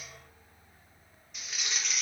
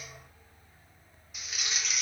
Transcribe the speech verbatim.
(no speech)